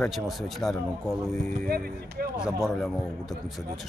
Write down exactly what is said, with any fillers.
Krećemo se već narednom kolu i zaboravljamo ovu utakmicu od juče.